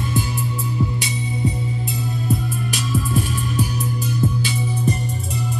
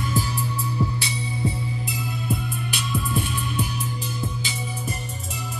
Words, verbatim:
(no speech)